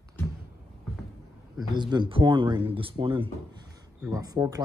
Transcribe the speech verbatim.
It has been pouring rain this morning. About four o'clock.